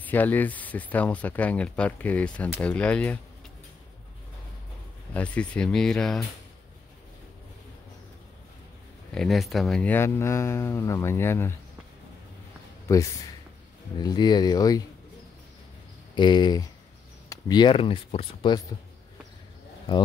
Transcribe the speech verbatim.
Estamos acá en el parque de Santa Eulalia. Así se mira en esta mañana, una mañana pues el día de hoy, eh, viernes por supuesto.